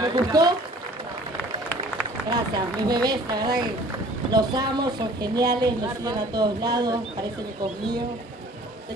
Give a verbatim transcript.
¿Te gustó? Gracias, mis bebés, la verdad que los amo, son geniales, me siguen a todos lados, parecen hijos míos.